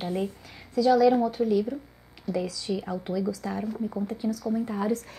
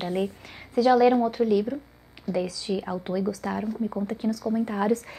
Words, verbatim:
para ler. Vocês já leram outro livro deste autor e gostaram? Me conta aqui nos comentários.